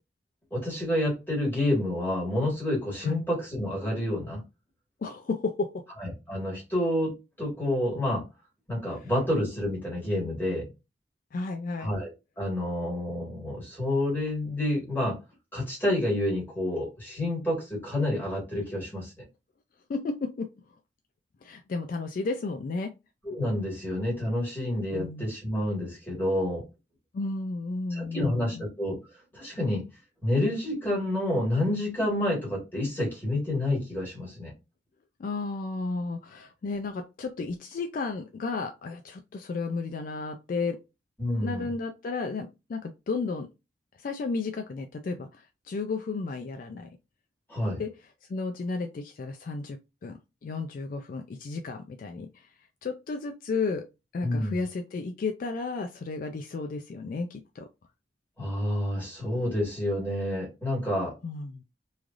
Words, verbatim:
私がやってるゲームは、ものすごいこう心はい。拍数の上がるような、はい、あの人とこう、まあ、なんかバトルするみたいなゲームで、はいはい。はい。あの、それで、まあ、勝ちたいがゆえにこう、心拍数かなり上がってる気がしますね。でも楽しいですもんね。そうなんですよね、楽しんでやってうん。しまうんですけど、うんさっきのうんうん。話だと、確かに寝る時間の何時間前とかって一切決めてない気がしますね。ああ、ね、なんかちょっといちじかんが、あ、いやちょっとそれは無理だなってうん。なるんだったら、ななんかどんどん最初は短くね、例えばじゅうごふんまえやらない。はい。で、そのうち慣れてきたらさんじゅっぷん、よんじゅうごふん、いちじかんみたいに、ちょっとずつなんか増やうん。せていけたら、それが理想ですよね、きっと。ああ、そうですよね。なんか、うん。